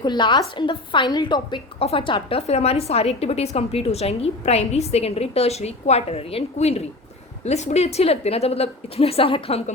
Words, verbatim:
Last and the final topic of our chapter, फिर हमारी सारी एक्टिविटीज़ कंप्लीट हो जाएंगी, primary, secondary, tertiary, क्वार्टररी and quinary. List बड़ी अच्छी लगती है ना, जब मतलब इतना सारा काम